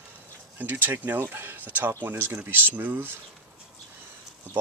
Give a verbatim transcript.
And do take note, the top one is going to be smooth.